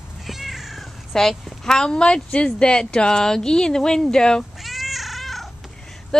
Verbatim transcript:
Say, how much is that doggy in the window?